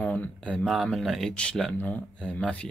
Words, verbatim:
هون ما عملنا اتش لأنه ما في